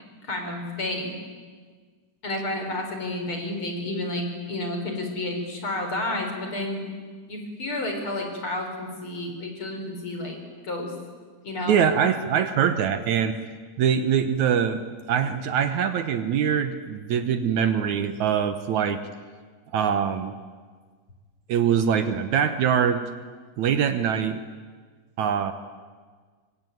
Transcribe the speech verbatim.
kind of thing. And I find it fascinating that you think even like, you know, it could just be a child's eyes, but then you hear like how like child can see like children can see like ghosts, you know? Yeah, I've I've heard that, and the the the I I have like a weird vivid memory of like um it was like in the backyard late at night. Uh